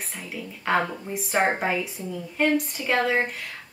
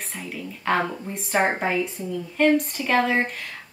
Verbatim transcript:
exciting. Um, we start by singing hymns together.